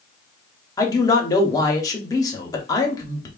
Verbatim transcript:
I do not know why it should be so, but I am